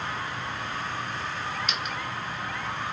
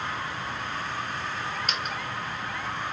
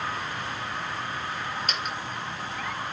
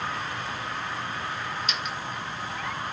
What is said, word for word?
(no speech)